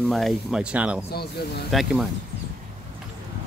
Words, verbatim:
my my channel. Sounds good, man. Thank you, man.